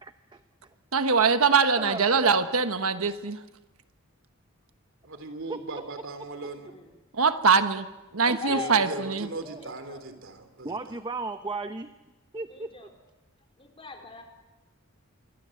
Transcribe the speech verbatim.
Wọ́n ṣe wáyé tó bá lọ Nàìjíríà lọ́la hòtẹ́ẹ̀lì náà máa dé sí. Wọ́n ti wó gba pátá wọn lọ ní. Wọ́n tà ní nineteen five ní. Wọ́n ti tà ní wọ́n ti tà. Wọ́n ti bá wọn Kwari. Nígbà àgbàlá.